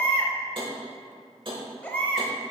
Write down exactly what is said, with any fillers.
(no speech)